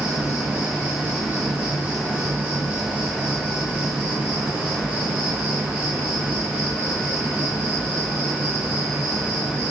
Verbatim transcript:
(no speech)